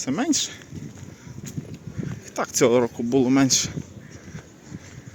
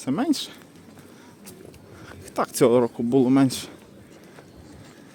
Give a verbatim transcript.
Це менше. Так, цього року було менше.